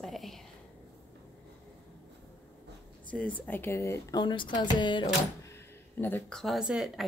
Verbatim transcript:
way. This is like an owner's closet or another closet. I